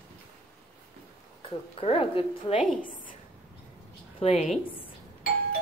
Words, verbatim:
Good girl, good place. Place.